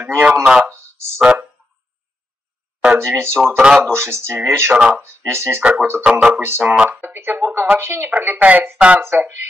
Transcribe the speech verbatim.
ежедневно с девяти утра до шести вечера, если есть какой-то там, допустим... Под Петербургом вообще не пролетает станция,